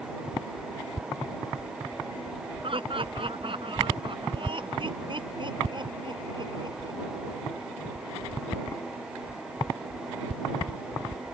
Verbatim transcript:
(no speech)